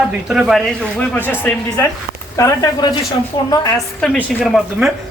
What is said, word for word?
ভিতরে বাইরে উভয় পাশে সেম ডিজাইন। কালারটা করেছি সম্পূর্ণ অ্যাসপে মেশিনের মাধ্যমে।